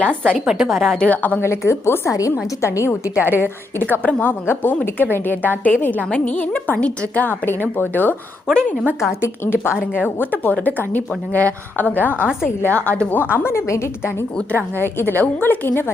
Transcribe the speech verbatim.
சரிப்பட்டு வராது. அவங்களுக்கு பூசாரி மஞ்சள் தண்ணி ஊத்திட்டாரு, இதுக்கப்புறமா அவங்க பூ முடிக்க வேண்டியதுதான், தேவையில்லாம நீ என்ன பண்ணிட்டு இருக்க அப்படின்னு போது உடனே நம்ம கார்த்திக் இங்க பாருங்க, ஊத்த போறது கன்னி பொண்ணுங்க, அவங்க ஆசையில அதுவும் அம்மனை வேண்டிட்டு தண்ணி ஊத்துறாங்க, இதுல உங்களுக்கு என்ன